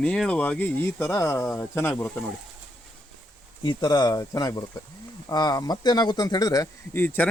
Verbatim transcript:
ನೇರವಾಗಿ ಈ ಥರ ಚೆನ್ನಾಗಿ ಬರುತ್ತೆ ನೋಡಿ, ಈ ಥರ ಚೆನ್ನಾಗಿ ಬರುತ್ತೆ. ಮತ್ತೇನಾಗುತ್ತೆ ಅಂತ ಹೇಳಿದರೆ ಈ ಚರಂಡಿ